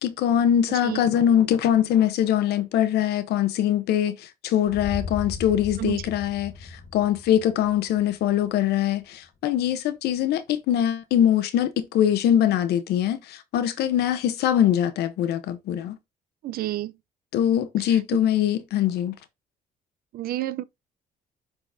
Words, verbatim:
कि कौन-सा जी। कज़न उनके कौन से मैसेज ऑनलाइन पढ़ रहा है, कौन सीन पे छोड़ रहा है, कौन स्टोरीज़ हुँ, देख जी। रहा है, कौन फेक अकाउंट से उन्हें फ़ॉलो कर रहा है। और ये सब चीज़ें ना एक नया इमोशनल इक्वेशन बना देती हैं और उसका एक नया हिस्सा बन जाता है पूरा का पूरा। जी। तो जी, तो मैं ये हाँ जी। जी,